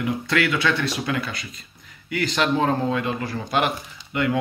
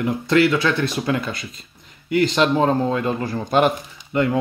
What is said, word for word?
jedno tri do četiri supene kašike. I sad moramo ovaj da odložimo aparat da im